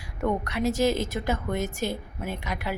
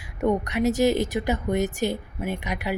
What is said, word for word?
তো ওখানে যে এঁচোড়টা হয়েছে মানে কাঁঠাল